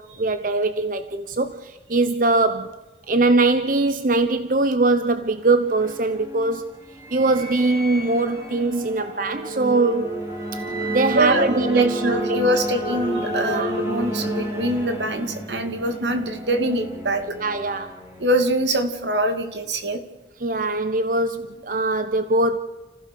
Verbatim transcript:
we are diverting, I think so. He's the in a nineties ninety-two he was the bigger person because he was doing more things in a bank, so they have Yeah, a like dealership uh, he in. was taking uh, loans between the banks and he was not returning it back. Yeah, yeah. He was doing some fraud, we can say. Yeah, and he was uh, they both